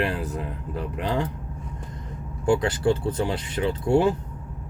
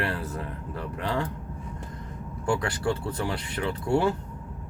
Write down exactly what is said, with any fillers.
Frędzę, dobra. Pokaż kotku, co masz w środku.